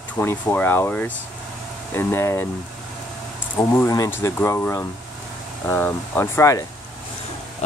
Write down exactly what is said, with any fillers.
twenty-four hours, and then we'll move him into the grow room um, on Friday.